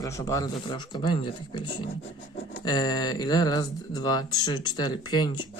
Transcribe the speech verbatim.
Proszę bardzo, troszkę będzie tych pierścieni. E, ile? Raz, dwa, trzy, cztery, pięć,